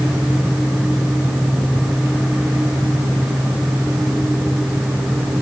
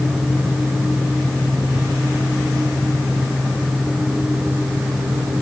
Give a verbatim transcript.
(no speech)